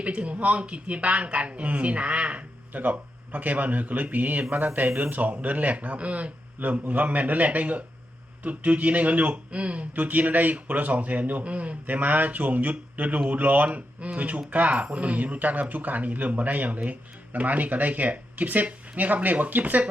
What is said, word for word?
ไปถึงห้องกิจที่บ้านกันอย่างสินะแล้วก็พระแกบ้านเนี่ยก็เลยปีนี้มาตั้งแต่เดือนสองเดือนแรกนะครับเริ่มก็แมนเดือนแรกได้เงินจูจีนได้เงินอยู่จูจีนได้คนละสองแสนอยู่แต่มาช่วงยุดฤดูร้อนคือชูก้าคนเกาหลีรู้จักครับชูก้านี่เริ่มมาได้อย่างเลยแต่มานี่ก็ได้แค่กิฟเซ็ตนี่ครับเรียกว่ากิฟเซ็ต